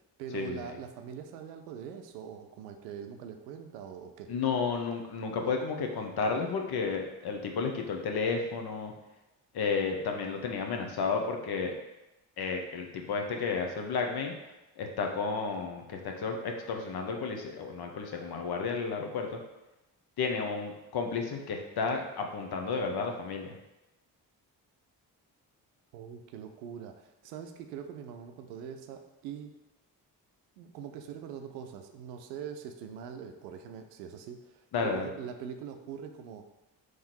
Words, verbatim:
Pero la, Sí. la familia sabe algo de eso, o como el que nunca le cuenta, o qué. No, nun- nunca puede como que contarles porque el tipo les quitó el teléfono, eh, también lo tenía amenazado porque eh, el tipo este que hace el blackmail está con, que está extor- extorsionando al policía, o no al policía, como al guardia del aeropuerto, tiene un cómplice que está apuntando de verdad a la familia. Oh, qué locura. ¿Sabes qué? Creo que mi mamá me contó de esa y como que estoy recordando cosas. No sé si estoy mal, eh, corrígeme si es así, Dale, pero dale. la película ocurre como